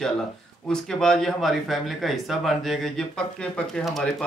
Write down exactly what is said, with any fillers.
इंशाल्लाह। उसके बाद ये हमारी फैमिली का हिस्सा बन जाएगा। ये पक्के पक्के हमारे पास